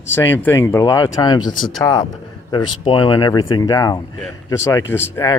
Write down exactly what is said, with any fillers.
same thing, but a lot of times it's the top that are spoiling everything down. Yeah. Just like this